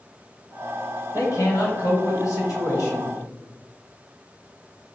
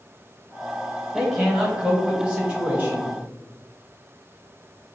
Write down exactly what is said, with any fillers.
They cannot cope with the situation.